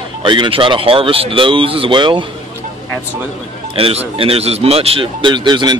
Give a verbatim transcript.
Are you going to try to harvest those as well? Absolutely. And there's Absolutely. and there's as much there's there's an